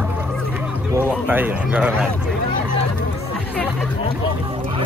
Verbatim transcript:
Buộc tay cái này